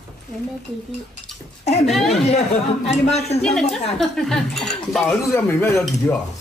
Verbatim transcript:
Ini T V。哎，妹妹，啊，你妈身上没看。打儿子叫妹妹叫弟弟啊。